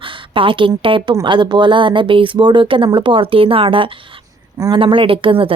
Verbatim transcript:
Packing ടൈപ്പും അതുപോലെ തന്നെ ബേസ് ബോർഡും ഒക്കെ നമ്മൾ പുറത്തു നിന്നാണ് നമ്മൾ എടുക്കുന്നത്.